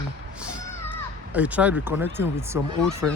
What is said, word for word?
I tried reconnecting with some old friends.